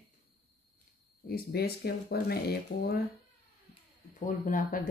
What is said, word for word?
इस बेस के ऊपर मैं एक और फूल बनाकर